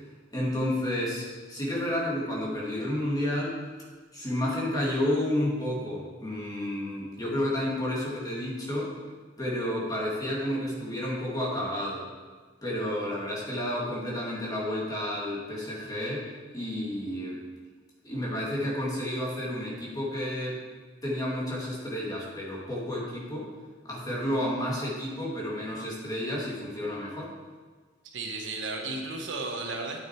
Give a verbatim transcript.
Entonces, sí que es verdad que cuando perdió el Mundial, su imagen cayó un poco. Mm, yo creo que también por eso que te he dicho, pero parecía como que estuviera un poco acabado. Pero la verdad es que le ha dado completamente la vuelta al P S G y, y me parece que ha conseguido hacer un equipo que tenía muchas estrellas, pero poco equipo, hacerlo a más equipo, pero menos estrellas y funciona mejor. Sí, sí, sí. la- incluso, la verdad